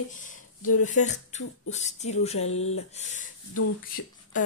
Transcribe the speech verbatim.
de le faire tout au stylo gel. Donc